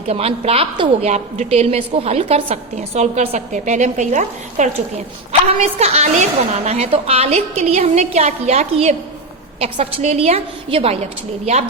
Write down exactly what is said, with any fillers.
का मान प्राप्त हो गया। आप डिटेल में इसको हल कर सकते हैं, सॉल्व कर सकते हैं, पहले हम कई बार कर चुके हैं। अब हमें इसका आलेख बनाना है, तो आलेख के लिए हमने क्या किया कि ये एक्स अक्ष ले लिया, ये वाई अक्ष ले लिया। आप